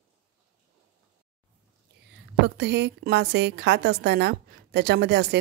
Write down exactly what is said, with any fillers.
फक्त हे मासे खात असताना त्याच्यामध्ये असलेले